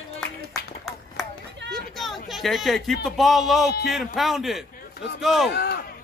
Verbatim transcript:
Keep it going, K K. Keep the ball low, kid, and pound it. Let's go.